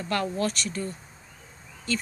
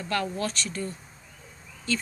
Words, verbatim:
about what you do.